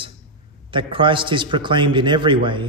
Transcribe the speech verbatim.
that Christ is proclaimed in every way,